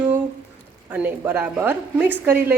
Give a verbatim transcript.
અને બરાબર મિક્સ કરી લઈશું।